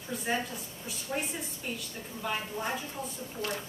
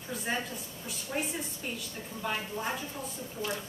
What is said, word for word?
present a persuasive speech that combined logical support